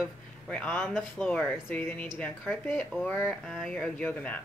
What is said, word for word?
We're on the floor, so you either need to be on carpet or uh, your yoga mat.